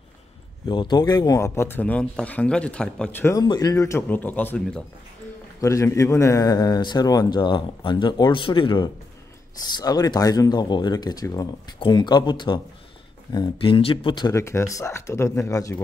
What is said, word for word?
요 도계공 아파트는 딱 한 가지 타입밖 전부 일률적으로 똑같습니다. 그래서 지금 이번에 새로 이제 완전 올 수리를 싸그리 다 해준다고 이렇게 지금 공가부터 빈집부터 이렇게 싹 뜯어내 가지고